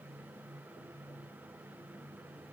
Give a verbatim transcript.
(no speech)